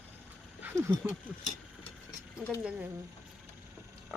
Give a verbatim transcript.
Ang ganda naman.